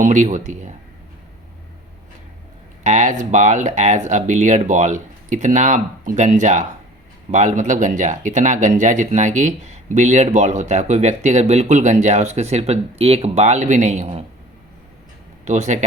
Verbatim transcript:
लोमड़ी होती है। As bald as a billiard ball, इतना गंजा, बाल्ड मतलब गंजा, इतना गंजा जितना कि बिलियर्ड बॉल होता है। कोई व्यक्ति अगर बिल्कुल गंजा है, उसके सिर पर एक बाल भी नहीं हो, तो उसे